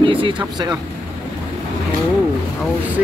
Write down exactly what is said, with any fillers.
意思輯色啊！好，牛舌。